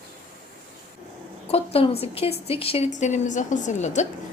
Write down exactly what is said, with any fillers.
Kotlarımızı kestik, şeritlerimizi hazırladık.